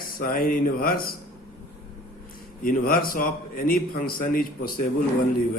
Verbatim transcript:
Sine inverse. Inverse of any function is possible only when